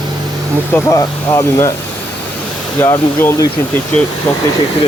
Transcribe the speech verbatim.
Mustafa abime yardımcı olduğu için çok teşekkür ederim.